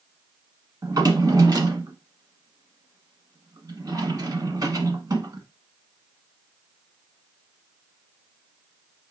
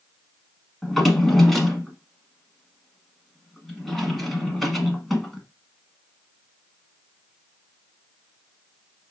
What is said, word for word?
(no speech)